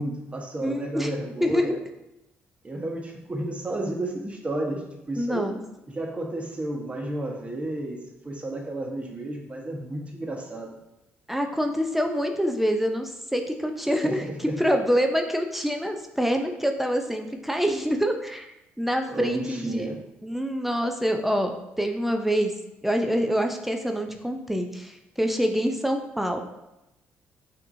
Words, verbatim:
muito passando, né, com a vergonha. Eu realmente fico rindo sozinho dessas histórias. Tipo, isso Nossa. já aconteceu mais de uma vez, foi só daquela vez mesmo, mas é muito engraçado. Aconteceu muitas vezes, eu não sei que, que eu tinha, que problema que eu tinha nas pernas, que eu tava sempre caindo na Ô, frente de. bichinha. Hum, Nossa, eu, ó, teve uma vez, eu, acho- eu, eu acho que essa eu não te contei, que eu cheguei em São Paulo.